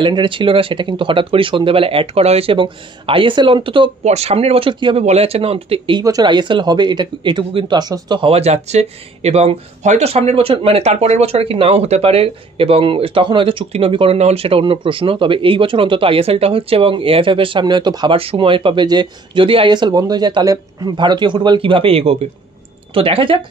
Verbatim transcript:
ক্যালেন্ডারে ছিল না, সেটা কিন্তু হঠাৎ করে সন্ধ্যাবেলা অ্যাড করা হয়েছে। এবং আইএসএল অন্তত সামনের বছর কী হবে বলা যাচ্ছে না, অন্তত এই বছর আইএসএল হবে এটা এটুকু কিন্তু আশ্বস্ত হওয়া যাচ্ছে। এবং হয়তো সামনের বছর মানে তারপরের বছর আর কি নাও হতে পারে, এবং তখন হয়তো চুক্তি নবীকরণ না হলে সেটা অন্য প্রশ্ন। তবে এই বছর অন্তত আইএসএলটা হচ্ছে এবং এএফএফ এর সামনে হয়তো ভাবার সময় পাবে যে যদি আইএসএল বন্ধ হয়ে যায় তাহলে ভারতীয় ফুটবল কীভাবে এগোবে। তো দেখা যাক